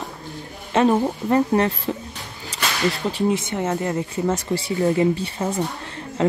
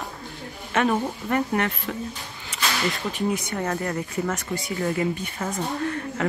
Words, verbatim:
un euro vingt-neuf. Et je continue ici à regarder avec les masques aussi, le gamme Biphase.